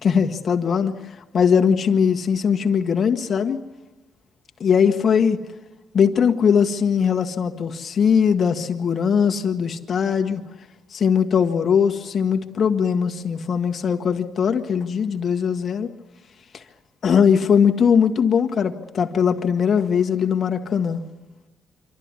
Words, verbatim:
estadual, né? Mas era um time, sem ser um time grande, sabe? E aí foi bem tranquilo, assim, em relação à torcida, à segurança do estádio, sem muito alvoroço, sem muito problema, assim. O Flamengo saiu com a vitória aquele dia, de dois a zero. E foi muito, muito bom, cara, estar pela primeira vez ali no Maracanã.